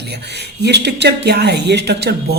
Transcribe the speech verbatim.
लिया। ये स्ट्रक्चर क्या है? ये स्ट्रक्चर